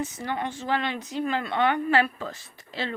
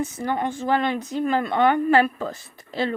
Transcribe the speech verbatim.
Sinon, on se voit lundi, même heure, même poste. Hello.